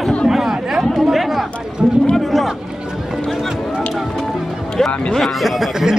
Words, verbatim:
Ah, mais ça...